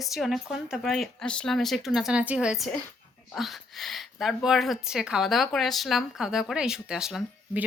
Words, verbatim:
এসেছি অনেকক্ষণ, তারপর আসলাম, এসে একটু নাচানাচি হয়েছে, তারপর হচ্ছে খাওয়া দাওয়া করে আসলাম, খাওয়া দাওয়া করে এই শুতে আসলাম। ভিডিও